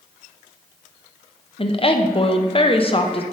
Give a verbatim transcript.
An egg boiled very soft is